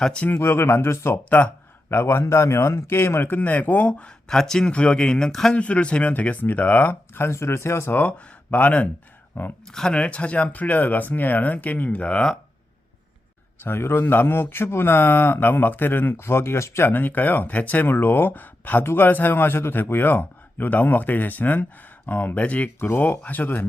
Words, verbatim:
닫힌 구역을 만들 수 없다 라고 한다면 게임을 끝내고 닫힌 구역에 있는 칸수를 세면 되겠습니다. 칸수를 세어서 많은 어, 칸을 차지한 플레이어가 승리하는 게임입니다. 자, 요런 나무 큐브나 나무 막대는 구하기가 쉽지 않으니까요. 대체물로 바둑알 사용하셔도 되고요. 요 나무 막대 대신은 어, 매직으로 하셔도 됩니다.